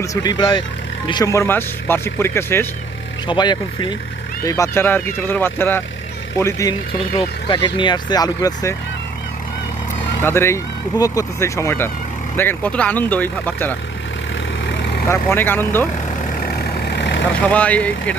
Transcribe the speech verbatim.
ছুটি প্রায় ডিসেম্বর মাস, বার্ষিক পরীক্ষা শেষ, সবাই এখন ফ্রি। এই বাচ্চারা আর কি ছোটো ছোটো বাচ্চারা পলিথিন ছোটো ছোটো প্যাকেট নিয়ে আসছে, আলু কুড়াচ্ছে, তাদের এই উপভোগ করতেছে এই সময়টা। দেখেন কতটা আনন্দ এই বাচ্চারা, তারা অনেক আনন্দ, তারা সবাই